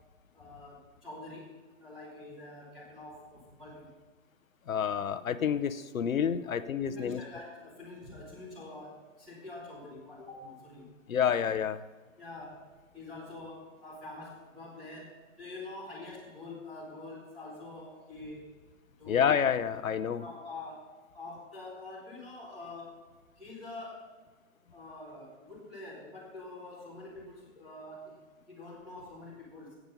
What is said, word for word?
uh, Chaudhary, uh, like he's a captain of, of football team. Uh, I think it's Sunil. I think his name Sunil, is. Shet- uh, Sunil, Ch- Sunil Chau- Shetty or Chaudhary, what, uh, Sunil. Yeah, yeah, yeah. Yeah, he's also a famous football player. Do you know highest goal uh, goals also he do? Yeah, yeah, yeah. I know. Uh, uh, after uh, do you know uh, he's a uh, good player, but uh, so many people uh, he, he don't know so many people.